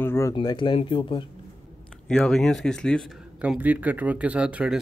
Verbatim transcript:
Work neck line के ऊपर। या गई हैं इसकी स्लीव्स कंप्लीट कट वर्क के साथ थ्रेड